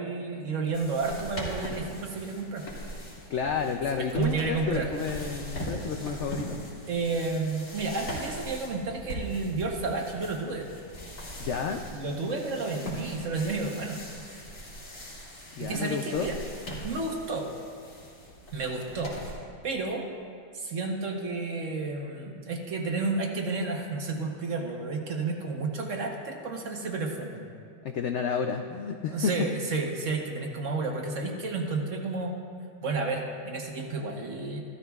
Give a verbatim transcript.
ir oliendo harto para poder elegir por si quieres comprar. Claro, claro. ¿Y cómo llegar a comprar? ¿Cuál es tu perfume favorito? Eh, mira, antes quería comentar que el Dior Sauvage yo lo tuve. ¿Ya? Lo tuve, pero lo vendí, se lo vendí a mi hermano. ¿Y sabes qué? Mira, me gustó. Me gustó. Pero siento que es que tener, hay que tener, no sé cómo explicarlo, pero hay que tener como mucho carácter para usar ese perfume. Hay que tener aura. Sí, sí, sí, hay que tener como aura, porque sabéis que lo encontré como... Bueno, a ver, en ese tiempo igual